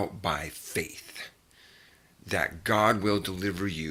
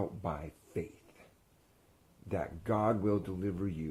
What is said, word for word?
by faith that God will deliver you